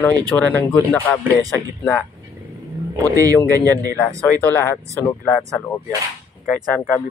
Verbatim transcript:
Anong itsura ng good na kable sa gitna. Puti yung ganyan nila. So ito lahat, sunog lahat sa loob yan. Kahit saan kami